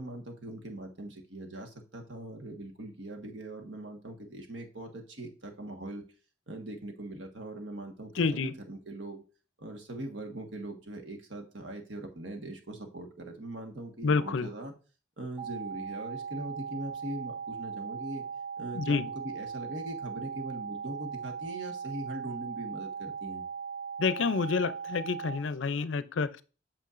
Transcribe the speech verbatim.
मानता हूँ कि उनके माध्यम से किया जा सकता था और बिल्कुल किया भी गया और मैं मानता हूँ कि देश में एक बहुत अच्छी एकता का माहौल अ, देखने को मिला था और मैं मानता हूँ कि जी, जी। सभी धर्म के लोग और सभी वर्गों के लोग जो है एक साथ आए थे और अपने देश को सपोर्ट कर रहे थे। मैं मानता हूँ कि ये बहुत बिल्कुल। ज़्यादा अ, ज़रूरी है और इसके अलावा देखिए मैं आपसे ये म पूछना चाहूँगा कि अ, क्या जी। आपको कभी ऐसा लगा है कि खबरें केवल मुद्दों को दिखाती हैं या सही हल ढूँढने में भी मदद करती हैं? देखिए, मुझे लगता है कि कहीं न कहीं एक